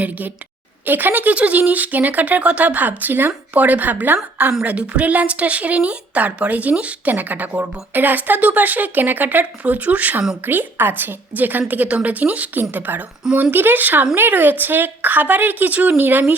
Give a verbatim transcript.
Gate. এখানে কিছু জিনিস কেনাকাটার কথা ভাবছিলাম, পরে ভাবলাম আমরা দুপুরের লাঞ্চটা সেরে নিয়ে তারপরে জিনিস কেনাকাটা করব। রাস্তার দুপাশে কেনাকাটার প্রচুর সামগ্রী আছে যেখান থেকে তোমরা জিনিস কিনতে পারো। মন্দিরের সামনে রয়েছে খাবারের কিছু নিরামিষ